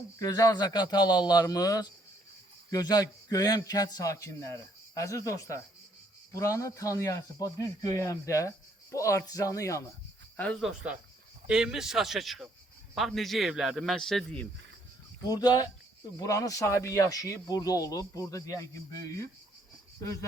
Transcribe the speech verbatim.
Gözəl Zaqatalalarımız, gözəl Göyəm kənd sakinləri. Əziz dostlar, buranı tanıyarsınız. Bu düz Göyəmdə, bu artizanın yanı. Əziz dostlar, evimiz saça çıxıb. Bax necə evlərdir, mən sizə deyim. Burada buranın sahibi yaşayıb, burada olub, burada deyən kimi böyüyüb.